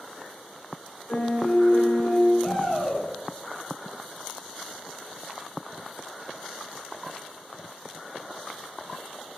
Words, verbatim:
(no speech)